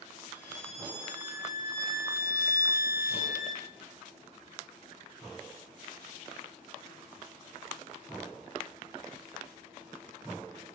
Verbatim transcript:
(no speech)